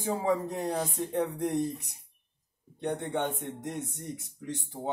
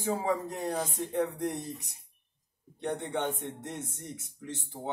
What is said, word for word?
Moi, je gagne c'est f de x qui est égal c'est deux x plus trois.